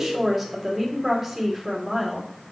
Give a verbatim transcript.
shores of the Liebenbrock Sea for a mile,